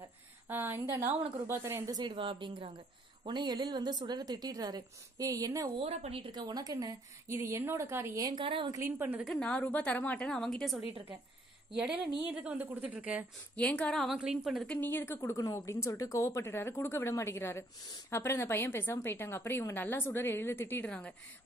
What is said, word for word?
இந்த நான் உனக்கு ரூபாய் தரேன், எந்த சைடு வா அப்படிங்கிறாங்க. உடனே எழில் வந்து சுடரை திட்டிடுறாரு. ஏ என்ன ஓவரா பண்ணிட்டு இருக்க, உனக்கு என்ன, இது என்னோட கார், என் காரை அவன் கிளீன் பண்ணதுக்கு நான் ரூபாய் தரமாட்டேன்னு அவன்கிட்ட சொல்லிட்டு இருக்கேன். இடையில நீ எதுக்கு வந்து கொடுத்துட்டு இருக்க, என் காரை அவன் கிளீன் பண்ணதுக்கு நீ எதுக்கு கொடுக்கணும் அப்படின்னு சொல்லிட்டு கோவப்பட்டுறாரு. கொடுக்க விட மாட்டேங்கிறாரு. அப்புறம் இந்த பையன் பேசாம போயிட்டாங்க. அப்புறம் இவங்க நல்லா சுடர் எழில திட்டிடுறாங்க.